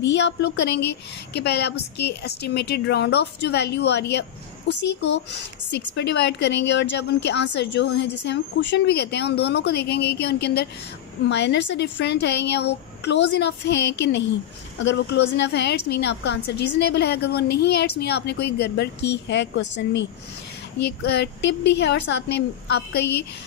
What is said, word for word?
भी आप लोग करेंगे कि पहले आप उसकी एस्टिमेटेड राउंड ऑफ जो वैल्यू आ रही है उसी को सिक्स पे डिवाइड करेंगे, और जब उनके आंसर जो हैं जिसे हम क्वेश्चन भी कहते हैं उन दोनों को देखेंगे कि उनके अंदर माइनर से डिफरेंट है या वो क्लोज इनफ है कि नहीं। अगर वो क्लोज इनफ है इट्स मीन आपका आंसर रीजनेबल है, अगर वो नहीं है इट्स मीन आपने कोई गड़बड़ की है क्वेश्चन में। ये टिप भी है और साथ में आपका ये